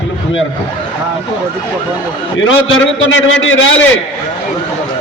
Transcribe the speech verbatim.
మేరకు ఈరోజు జరుగుతున్నటువంటి ర్యాలీ